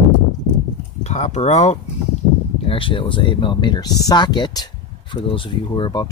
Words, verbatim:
pop her out. Actually, that was an eight millimeter socket for those of you who are about